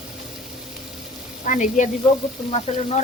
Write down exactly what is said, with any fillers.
পানি দিয়ে দিব, গুতুম মাছ হলে